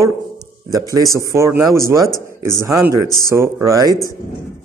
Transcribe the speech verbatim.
The place of four now is what? Is hundreds. So write